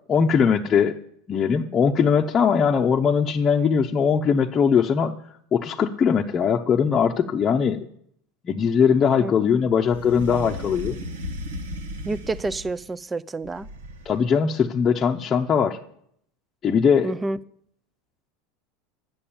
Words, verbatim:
on kilometre diyelim. on kilometre ama yani ormanın içinden gidiyorsun, o on kilometre oluyor sana otuz kırk kilometre. Ayakların artık yani ne dizlerinde haykalıyor ne bacaklarında haykalıyor. Yük de taşıyorsun sırtında. Tabii canım, sırtında çanta var. E bir de hı hı.